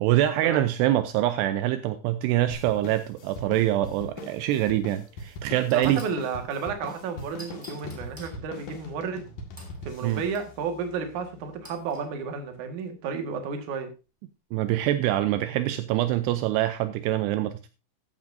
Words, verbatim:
هو ده حاجه انا مش فاهمها بصراحه، يعني هل الطماطم بتيجي ناشفه ولا هي بتبقى طريه ولا, ولا يعني شيء غريب يعني. تخيل بقى لي خلي بالك على حسب المورد اللي بتجيبه منه، يعني احنا عندنا بنجيب مورد في المنوفيه فهو بيفضل يفحص في الطماطم حبه عقبال ما يجيبها لنا، فاهمني؟ الطريق بيبقى طويل شويه. ما بيحب على ما بيحبش الطماطم توصل لاي حد كده من غير ما تتف...